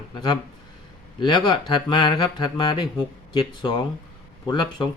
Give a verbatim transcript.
นะครับแล้วก็ถัดมานะครับถัดมาได้หก เจ็ด สองผลลัพธ์สอง